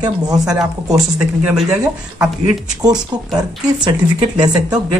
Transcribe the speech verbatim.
बहुत सारे आपको कोर्सेस देखने के लिए मिल जाएगा। आप इस कोर्स को करके सर्टिफिकेट ले सकते हो।